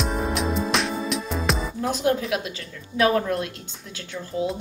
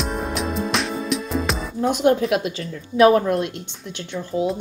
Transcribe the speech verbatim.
I'm also gonna pick up the ginger. No one really eats the ginger whole.